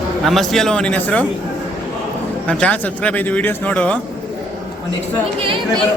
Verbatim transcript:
ನಮಸ್ತೆ ಅಲ್ವ ನಿನ್ನ ಹೆಸರು? ನಮ್ಮ ಚಾನಲ್ ಸಬ್ಸ್ಕ್ರೈಬ್ ಐದು ವೀಡಿಯೋಸ್ ನೋಡು. ಒಂದು ಎಕ್ಸ್ಟ್ರಾ